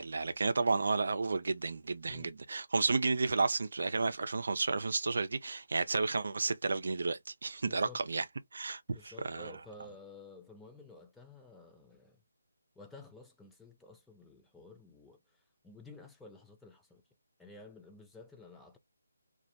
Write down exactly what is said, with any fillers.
لا، لكن هي طبعا اه لا اوفر جدا جدا جدا. خمسمية جنيه دي في العصر اللي انت بتتكلم في ألفين وخمستاشر ألفين وستاشر دي يعني تساوي خمسة ستة آلاف جنيه دلوقتي. ده رقم بالظبط يعني. ف بالظبط اه ف... فالمهم ان وقتها وقتها خلاص كنسلت اصلا الحوار و... ودي من اسوأ اللحظات اللي حصلت يعني يعني من- بالذات اللي انا